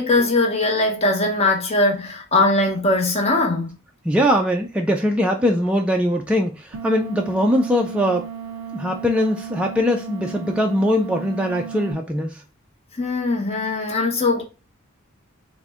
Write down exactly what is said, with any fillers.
because your real life doesn't match your online persona. Yeah, I mean, it definitely happens more than you would think. I mean, the performance of uh, happiness happiness bes- becomes more important than actual happiness. Hmm, hmm, I'm so